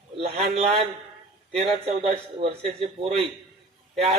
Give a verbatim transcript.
लहान लहान तेरा चौदा वर्षाचे पोरही त्या